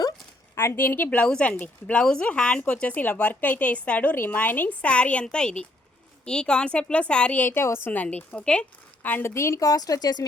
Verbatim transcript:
And దీనికి blouse అండి, blouse హ్యాండ్కి వచ్చేసి ఇలా వర్క్ అయితే ఇస్తాడు. రిమైనింగ్ శారీ అంతా ఇది ఈ కాన్సెప్ట్లో శారీ అయితే వస్తుందండి. ఓకే, అండ్ దీని కాస్ట్ వచ్చేసి